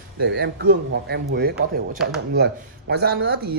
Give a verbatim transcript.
để em Cương hoặc em Huế có thể hỗ trợ mọi người. Ngoài ra nữa thì